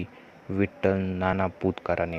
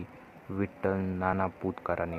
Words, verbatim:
Vitthal Nana पूतकरांनी